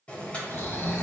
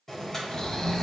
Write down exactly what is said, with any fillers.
(no speech)